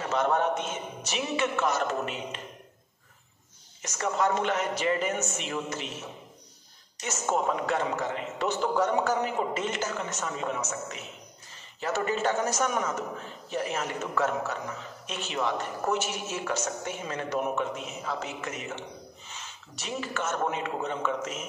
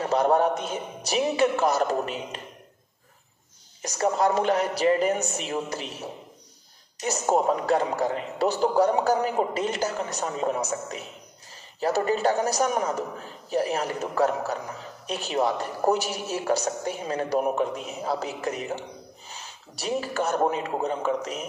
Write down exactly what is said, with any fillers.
बार बार आती है। Zinc carbonate, इसका फार्मूला है Z N C O three. इसको अपन गर्म कर रहे हैं। दोस्तों गर्म करने को डेल्टा का निशान भी बना सकते हैं, या तो डेल्टा का निशान बना दो या यहाँ लिख दो गर्म करना, एक ही बात है। कोई चीज एक कर सकते हैं, मैंने दोनों कर दी है, आप एक करिएगा। जिंक कार्बोनेट को गर्म करते हैं